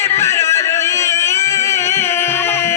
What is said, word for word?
(no speech)